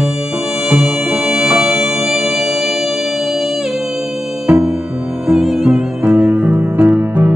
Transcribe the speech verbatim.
(no speech)